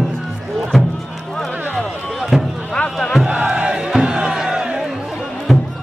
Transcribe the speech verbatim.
Basta, basta.